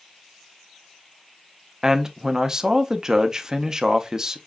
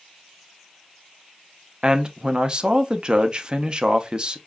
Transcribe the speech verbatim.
And when I saw the judge finish off his